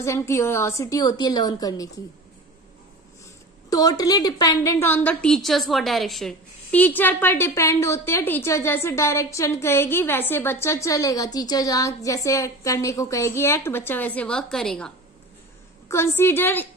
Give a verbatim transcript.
And curiosity होती है learn करने की। Totally dependent on the teachers for direction, teacher पर डिपेंड होते हैं। टीचर जैसे डायरेक्शन कहेगी वैसे बच्चा चलेगा, टीचर जहां जैसे करने को कहेगी एक्ट, बच्चा वैसे वर्क करेगा। कंसीडर